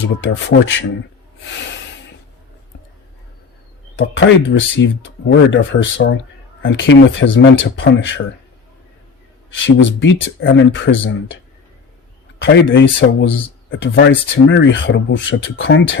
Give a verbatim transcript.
with their fortune. The Qaid received word of her song and came with his men to punish her. She was beat and imprisoned. Qaid Isa was advised to marry Kharbusha to content